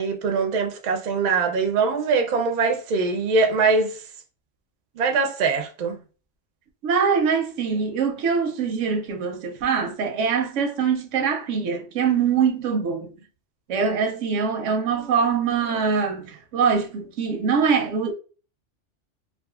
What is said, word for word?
E por um tempo ficar sem nada e vamos ver como vai ser. E é- mas vai dar certo. Vai, vai sim. E o que eu sugiro que você faça é a sessão de terapia, que é muito bom. É, é assim, é, um- é uma forma, lógico que não é.